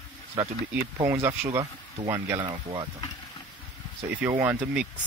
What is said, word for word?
So that would be eight pounds of sugar to one gallon of water. So if you want to mix